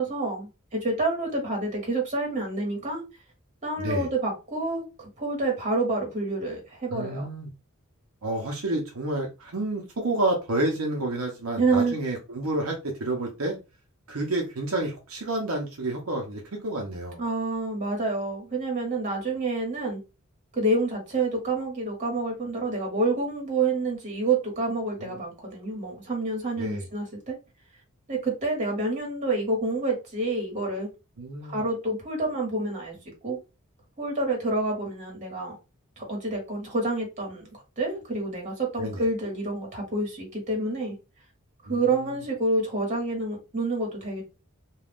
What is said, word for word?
서 애초에 다운로드 받을 때 계속 쌓이면 안 되니까 네. 다운로드 받고 그 폴더에 바로바로 분류를 해 버려요. 음. 어 확실히 정말 한 수고가 더해지는 거긴 하지만 나중에 공부를 할 때 들여볼 때 그게 굉장히 효 시간 단축의 효과가 굉장히 클 것 같네요. 아 맞아요. 왜냐면은 나중에는 그 내용 자체도 까먹기도 까먹을 뿐더러 내가 뭘 공부했는지 이것도 까먹을 때가 음. 많거든요. 뭐 삼 년 사 년이 네. 지났을 때. 근데 그때 '내가 몇 년도에 이거 공부했지.' 이거를 음. 바로 또 폴더만 보면 알 수 있고 그 폴더를 들어가 보면은 내가 저 어찌 됐건 저장했던 것들 그리고 내가 썼던 네네. 글들 이런 거 다 볼 수 있기 때문에 그런 음. 식으로 저장해 놓 놓는 것도 되게